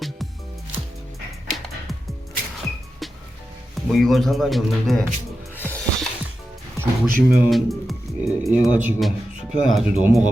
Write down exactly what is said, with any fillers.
뭐 이건 상관이 없는데 지금 보시면 얘가 지금 수평이 아주 넘어가